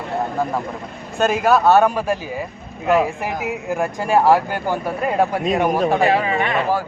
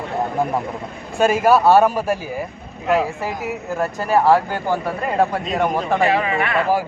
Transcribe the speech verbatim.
ನನ್ನ number sir. ಈಗ ಆರಂಭದಲ್ಲಿ ಈಗ ಎಸ್ ಐ ಟಿ ರಚನೆ ಆಗಬೇಕು ಅಂತಂದ್ರೆ ಎಡಪಂಥೀಯರ ಒತ್ತಡ ಇತ್ತು, ಪ್ರಭಾವ